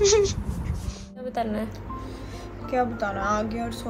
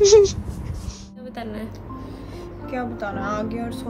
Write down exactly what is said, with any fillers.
क्या बताना है? क्या बताना? आगे और